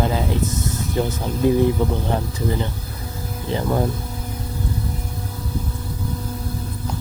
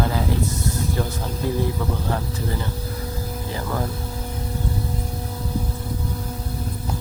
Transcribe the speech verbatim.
Uh, it's just unbelievable, I'm telling you. Yeah, man.